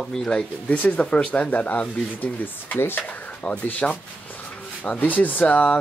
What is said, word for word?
Me, like, this is the first time that I'm visiting this place or this shop. Uh, this is uh,